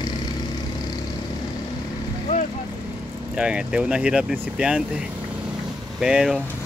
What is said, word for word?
Ya ven, esta es una gira principiante, pero